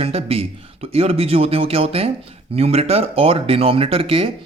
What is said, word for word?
है बी। तो ए और बी जो होते हैं वो क्या होते हैं, न्यूमरेटर और डिनोमिनेटर के